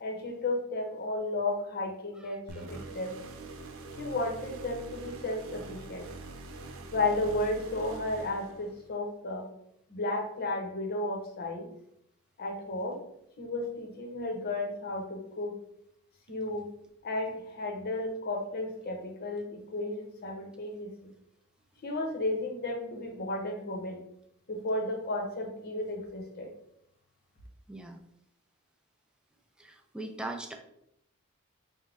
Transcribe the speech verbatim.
and she took them on long hiking and swimming trips. She wanted them to be self sufficient, while the world saw her as this soft, uh, black clad widow of science. At home, she was teaching her girls how to cook, sew, and handle complex chemical equations simultaneously. She was raising them to be modern women before the concept even existed. Yeah. We touched